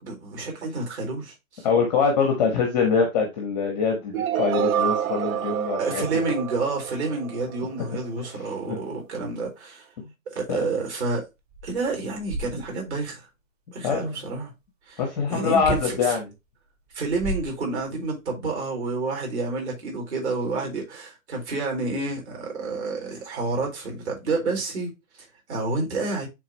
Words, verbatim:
ب بشكل أنت ما تتخيلوش. أو القواعد برضه بتاعة الهيدز اللي هي بتاعة ال اليد دي، قواعد اليد اليسرى واليد اليمنى والحاجات دي. فليمنج آه فليمنج يد يمنى ويد يسرى إمم. والكلام ده. آآ فلأ يعني كانت حاجات بايخة، بايخة أوي أيوه. بصراحة. بس الحمد يعني لله يمكن عدّت ف ف يعني. فليمنج كنا قاعدين بنطبّقها وواحد يعمل لك إيده كده وواحد ي كان في يعني إيه آآ حوارات في البتاع ده، بس أهو أنت قاعد.